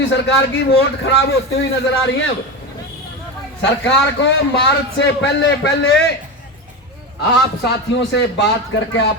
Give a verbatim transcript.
सरकार की वोट खराब होती हुई नजर आ रही है। अब सरकार को मार्च से पहले पहले आप साथियों से बात करके आप